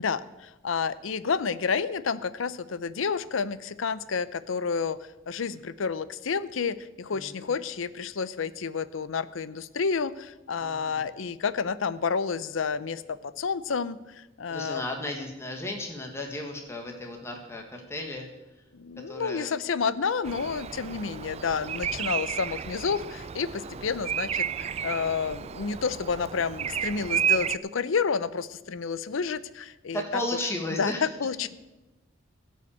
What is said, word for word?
Да, а, и главная героиня там как раз вот эта девушка мексиканская, которую жизнь припёрла к стенке, и хочешь не хочешь, ей пришлось войти в эту наркоиндустрию. А, и как она там боролась за место под солнцем. То есть она Ам одна-единственная женщина, да, девушка в этой вот наркокартеле, Ну, не которая совсем одна, но тем не менее, да, начинала с самых низов и постепенно, значит, а, не то чтобы она прям стремилась сделать эту карьеру, она просто стремилась выжить. И Так так вот получилось, да? да, так получи